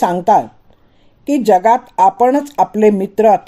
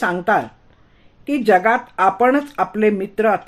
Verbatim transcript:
सांगतात की जगात आपणच आपले मित्र